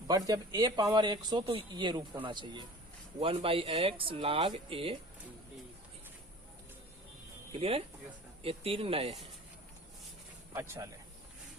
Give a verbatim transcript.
But जब a power x हो तो ये रूप होना चाहिए, one by x log a। Clear है? ये तीन नए हैं। अच्छा ले